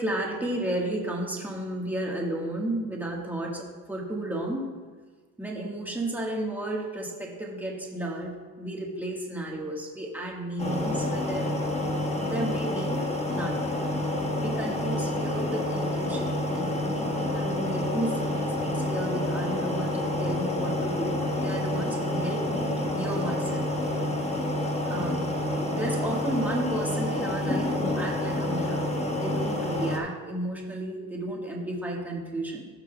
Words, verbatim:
Clarity rarely comes from we are alone with our thoughts for too long. When emotions are involved, perspective gets blurred. We replace scenarios, we add meanings where there, there may be none. We confuse fear with intuition, and when people who feels fear with aren't the ones who tell me what to do, they are the ones who help me hear myself. Um, there's often one person in our life who act like a mirror. They don't react emotionally, they don't amplify confusion.